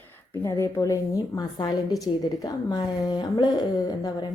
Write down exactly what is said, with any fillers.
പിന്നെ അതേപോലെ ഇനി മസാലൻ്റെ ചെയ്തെടുക്കാം. നമ്മൾ എന്താ പറയുക,